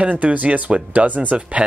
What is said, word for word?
pen enthusiasts with dozens of pens